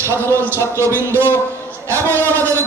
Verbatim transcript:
সাধারণ ছাত্রবৃন্দ এবং আমাদের